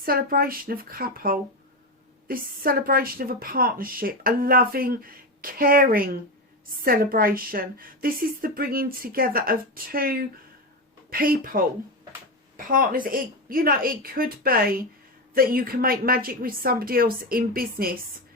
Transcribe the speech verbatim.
celebration of couple, this celebration of a partnership, a loving, caring celebration. This is the bringing together of two people, partners. It, you know, it could be that you can make magic with somebody else in business.